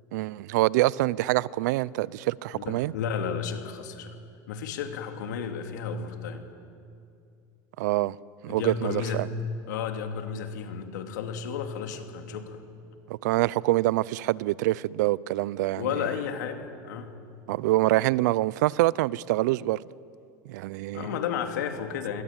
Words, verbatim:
إمم، هو دي أصلًا دي حاجة حكومية أنت دي شركة لأ، حكومية؟ لا، لا، لا، شركة خاصة ش ما فيش شركة حكومية بيبقى فيها overtime. آه، دي وجهة أكبر نظر ميزة فعلًا. آه، دي أكبر ميزة فيهم، إن أنت بتخلّص شغلك خلاص شكرًا، شكرًا، وكمان الحكومي ده ما فيش حد بيترفد بقى والكلام ده ولا يعني أي حاجة، آه، آه، بيبقوا مريّحين دماغهم، وفي نفس الوقت ما بيشتغلوش برضه، آه، يعني ما دام عفاف وكده يعني.